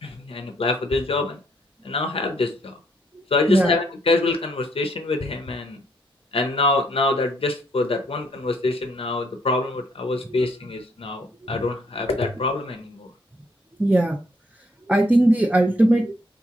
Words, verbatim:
and apply for this job, and, and now have this job. So I just Yeah. having a casual conversation with him, and and now now that just for that one conversation, now the problem what I was facing is now I don't have that problem anymore. Yeah. I think the ultimate